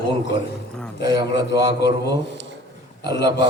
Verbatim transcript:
কবুল করে। তাই আমরা দোয়া করব আল্লাহ পাক